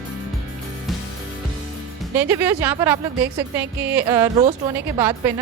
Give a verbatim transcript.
ranger viewers यहाँ पर आप लोग देख सकते हैं कि रोस्ट होने के बाद पे ना